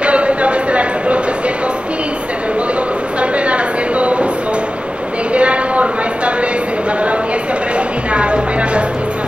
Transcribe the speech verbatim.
Perfectamente el artículo trescientos quince del Código Procesal Penal, haciendo uso de que la norma establece que para la audiencia preliminar operan las mismas